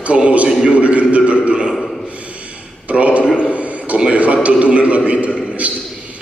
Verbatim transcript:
Come, Signore, che non ti perdonavo, proprio come hai fatto tu nella vita, Ernesto.